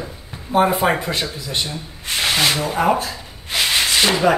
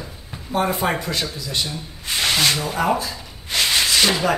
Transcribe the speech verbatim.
modified push-up position. I'm going to go out, squeeze back